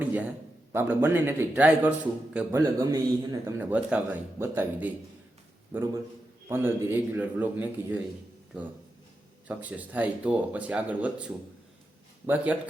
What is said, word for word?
જાય આપણે બંનેને એટલી ટ્રાય કરશું કે ભલે ગમે એ છે ને તમને બતાવાય બતાવી દે બરાબર. પંદર દી રેગ્યુલર વ્લોગ મેકી જોઈએ તો સક્સેસ થાય તો પછી આગળ વધશું, બાકી અટકાય